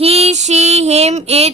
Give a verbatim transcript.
he, she, him, it,